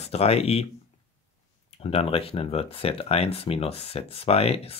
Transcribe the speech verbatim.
drei i und dann rechnen wir z eins minus z zwei ist